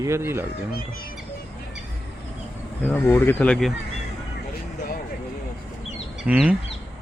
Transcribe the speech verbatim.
ਯਾਰ ਜੀ ਲੱਗਦੇ ਮੈਨੂੰ ਤਾਂ ਇਹਦਾ ਬੋਰਡ ਕਿੱਥੇ ਲੱਗਿਆ ਹੂੰ